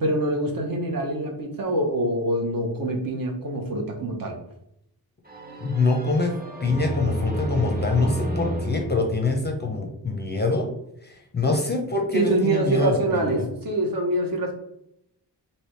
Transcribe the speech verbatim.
pero no le gusta en general en la pizza o, o- o no come piña como fruta como tal. No come piña como fruta como tal, no sé por qué, pero tiene ese como miedo. No sé por qué Sí, le sus tiene miedos miedo a la piña. irracionales. Sí, son miedos irracionales.